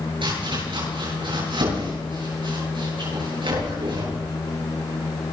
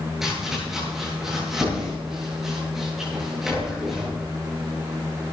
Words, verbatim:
(no speech)